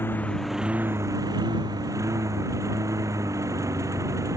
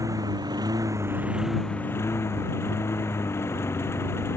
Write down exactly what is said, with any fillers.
(no speech)